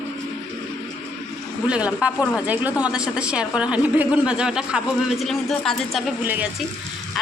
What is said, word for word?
ভুলে গেলাম, পাঁপড় ভাজা, এগুলো তোমাদের সাথে শেয়ার করা হয়নি। বেগুন ভাজা ওটা খাবো ভেবেছিলাম, কিন্তু কাজের চাপে ভুলে গেছি।